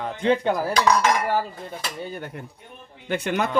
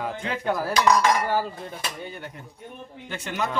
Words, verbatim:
Z colour, এই দেখেন আর Z আছে, এই যে দেখেন, দেখছেন মাত্র